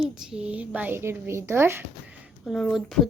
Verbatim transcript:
যে বাইরের ওয়েদার, কোনো রোদ ফোদ